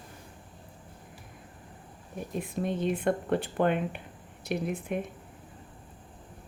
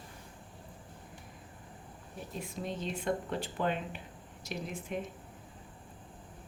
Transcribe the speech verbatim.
इसमें ये सब कुछ पॉइंट चेंजेस थे।